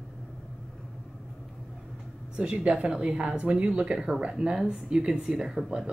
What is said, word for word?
So she definitely has, when you look at her retinas, you can see that her blood